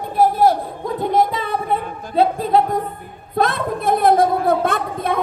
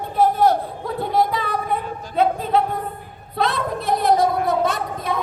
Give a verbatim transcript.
के लिए कुछ नेता अपने व्यक्तिगत स्वार्थ के लिए लोगों को बांट दिया है।